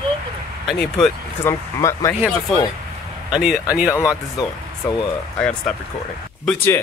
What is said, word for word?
I need to put, because I'm my, my hands are full. I need I need to unlock this door. So uh, I gotta stop recording. But yeah.